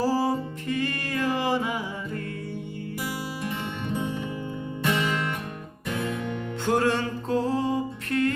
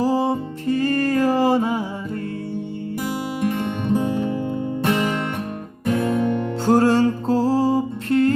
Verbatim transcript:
꽃 피어나리 푸른 꽃 피